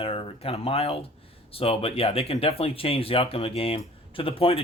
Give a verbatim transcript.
that are kind of mild. So, but yeah, they can definitely change the outcome of the game to the point that